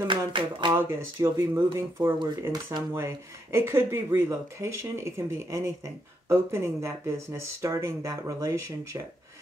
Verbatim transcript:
the month of August, you'll be moving forward in some way. It could be relocation. It can be anything. Opening that business, starting that relationship.